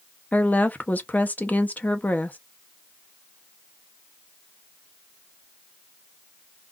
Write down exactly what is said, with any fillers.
Her left was pressed against her breast.